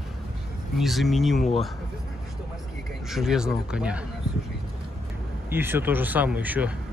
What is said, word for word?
незаменимого железного коня. И все то же самое еще